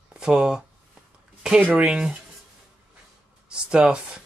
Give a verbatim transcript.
for catering stuff